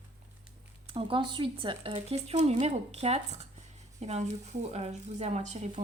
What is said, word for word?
Donc ensuite, euh, question numéro quatre. Et bien du coup, euh, je vous ai à moitié répondu.